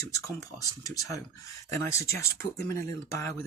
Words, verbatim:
to its compost and to its home, then I suggest put them in a little bag with